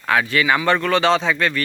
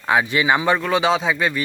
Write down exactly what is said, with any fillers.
আর যে নাম্বারগুলো দেওয়া থাকবে